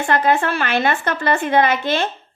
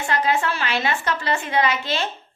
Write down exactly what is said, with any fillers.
ऐसा कैसा माइनस का प्लस इधर आके